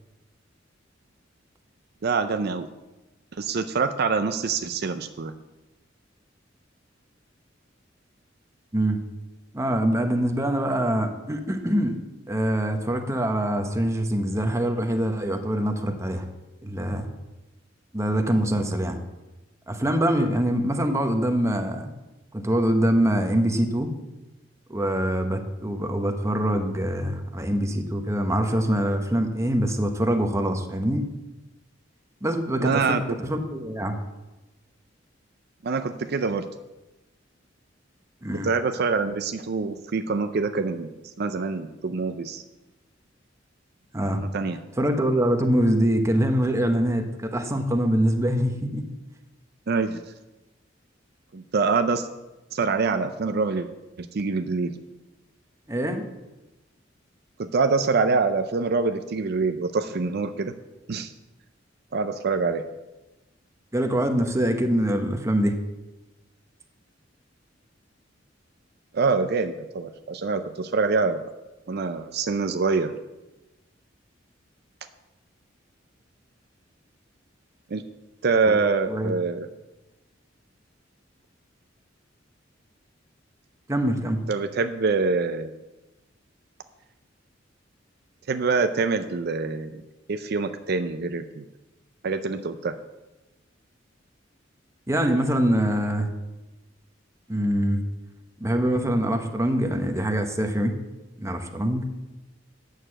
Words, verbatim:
ده عجبني قوي، بس اتفرجت على نص السلسله مش كلها. امم اه بقى بالنسبه لي انا بقى آه، اتفرجت على سترينجر ثينجز، ده الحاجه الوحيده اللي يعتبر ان انا اتفرجت عليها. ال- ده ده كان مسلسل يعني. افلام بقى يعني مثلا بقعد قدام آه، كنت بقعد قدام ام بي سي اتنين وبت... وب- وبتفرج آه، على ام بي سي اتنين كده، ما اعرفش اسمع الافلام ايه، بس بتفرج وخلاص فاهمني. بس كانت انا افلام كانت كنت افلام حلوة يعني. انا كنت كده برضه. كنت قاعد مم. بتفرج على ام بي سي اتنين، وفي قناه كده كان اسمها زمان توب موفيز، قناه اه تانية. اتفرجت برضه على توب موفيز، دي كان لها من غير اعلانات، كانت احسن قناه بالنسبه لي. أيوة. كنت قاعد اسهر عليها على افلام الرعب اللي بتيجي بالليل. ايه. كنت قاعد اسهر عليها على افلام الرعب اللي بتيجي بالليل، بطفي النور كده قاعد اتفرج عليها. جالك عقد نفسيه اكيد من الافلام دي. اه جامد يعتبر، عشان انا كنت بتفرج عليها وانا في سن صغير. انت طيب كويس. آه، كمل كمل. انت بتحب تحب بقى تعمل آه، ايه في يومك التاني غير الحاجات اللي انت قلتها؟ يعني مثلا آه، مم، بحب مثلا العب شطرنج، يعني دي حاجه اساسيه في يومي اني العب شطرنج.